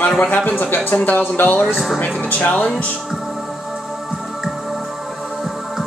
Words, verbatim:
No matter what happens, I've got ten thousand dollars for making the challenge.